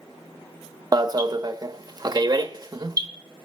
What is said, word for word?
Uh, it's all the back there. Okay, you ready? Mm-hmm.